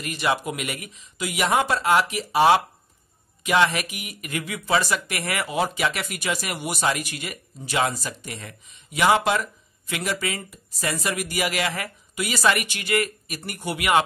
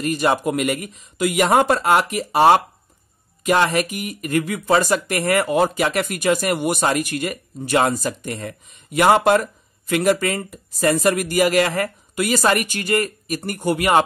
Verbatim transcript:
Series आपको मिलेगी। तो यहां पर आके आप क्या है कि रिव्यू पढ़ सकते हैं और क्या क्या फीचर्स हैं वो सारी चीजें जान सकते हैं। यहां पर फिंगरप्रिंट सेंसर भी दिया गया है। तो ये सारी चीजें, इतनी खूबियां आप